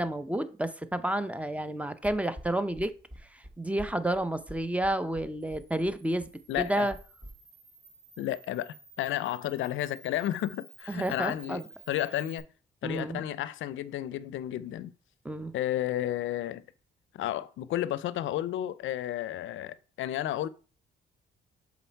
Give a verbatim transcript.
موجود، بس طبعا آه، يعني مع كامل احترامي لك، دي حضارة مصرية والتاريخ بيثبت لا كده. لا بقى، انا اعترض على هذا الكلام. انا عندي اتفضل. طريقة تانية، طريقة مم. تانية احسن جدا جدا جدا. مم. آه آه، بكل بساطة هقول له، آه يعني انا اقول